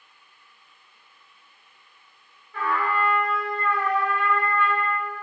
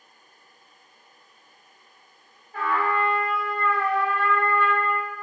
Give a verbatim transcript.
(no speech)